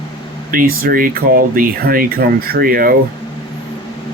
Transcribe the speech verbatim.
These three, called the Honeycomb Trio,